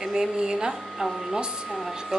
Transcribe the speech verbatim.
امامي هنا او النص هنختار